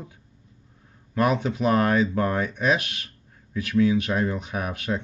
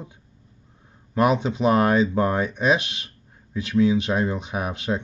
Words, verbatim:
multiplied by S, which means I will have second